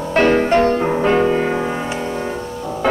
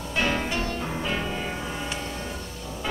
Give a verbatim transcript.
(no speech)